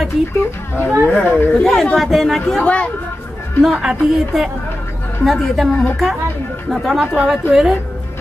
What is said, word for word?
Gitu. Udah itu ada nak kira, no, api kita, nanti kita muka, nanti orang tua itu ele.